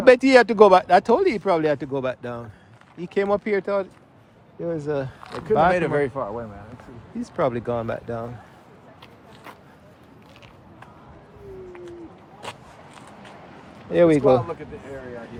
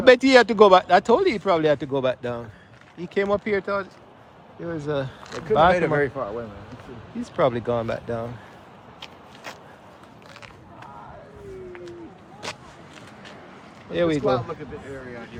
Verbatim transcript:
bet he had to go back. I told you he probably had to go back down. He came up here, thought there was a bathroom. Very far away, man. He's probably gone back down. Here we go. Look at the area out here.